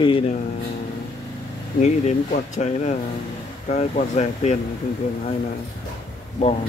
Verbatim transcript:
Khi là nghĩ đến quạt cháy là các quạt rẻ tiền thường thường hay là bỏ